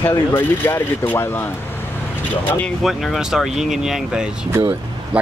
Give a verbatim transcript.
Kelly, bro, you gotta get the white line. Me and Quentin are gonna start yin and yang page. Do it.